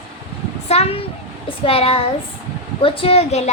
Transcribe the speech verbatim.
some squirrels, कुछ गिला